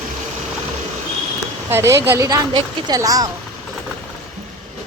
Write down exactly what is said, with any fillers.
अरे गली डांग देख के चलाओ।